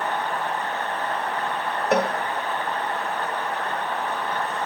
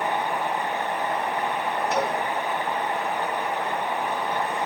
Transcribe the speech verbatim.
(no speech)